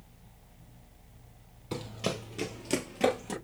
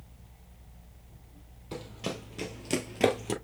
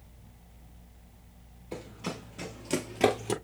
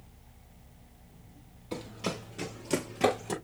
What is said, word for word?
(no speech)